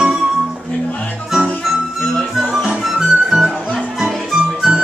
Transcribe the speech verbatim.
(no speech)